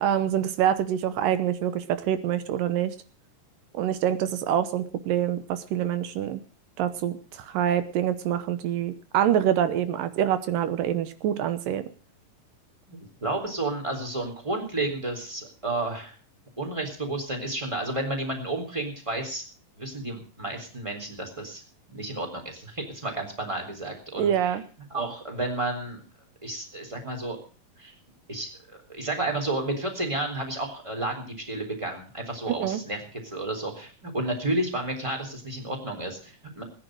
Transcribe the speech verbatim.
Ähm, sind es Werte, die ich auch eigentlich wirklich vertreten möchte oder nicht? Und ich denke, das ist auch so ein Problem, was viele Menschen dazu treibt, Dinge zu machen, die andere dann eben als irrational oder eben nicht gut ansehen. Ich glaube, so ein, also so ein grundlegendes äh, Unrechtsbewusstsein ist schon da. Also wenn man jemanden umbringt, weiß, wissen die meisten Menschen, dass das nicht in Ordnung ist. Jetzt mal ganz banal gesagt. Und yeah. auch wenn man, ich, ich sag mal so, ich, ich sag mal einfach so, mit vierzehn Jahren habe ich auch äh, Ladendiebstähle begangen. Einfach so mhm. aus Nervenkitzel oder so. Und natürlich war mir klar, dass das nicht in Ordnung ist.